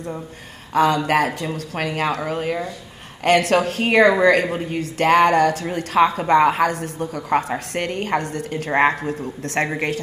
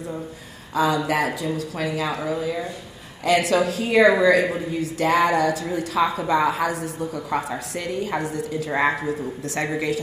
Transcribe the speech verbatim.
um, that Jim was pointing out earlier. And so here we're able to use data to really talk about how does this look across our city? How does this interact with the segregation